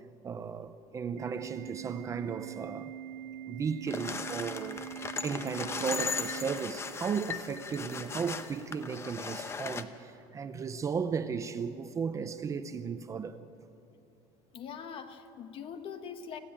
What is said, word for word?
uh, in connection to some kind of uh, vehicle or any kind of product or service, how effectively and how quickly they can respond and resolve that issue before it escalates even further. Yeah, due to this, like